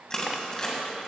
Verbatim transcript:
(no speech)